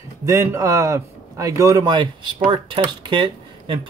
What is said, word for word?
Then uh, I go to my spark test kit and